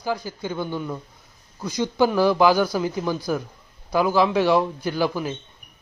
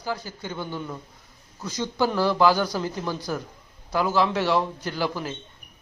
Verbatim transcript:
नमस्कार शेतकरी बंधूंनो, कृषी उत्पन्न बाजार समिती मंचर, तालुका आंबेगाव, जिल्हा पुणे